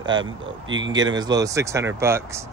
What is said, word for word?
Um, you can get them as low as six hundred bucks.